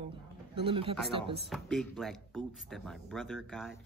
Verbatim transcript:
The lemon pepper steppers. Big black boots that my brother got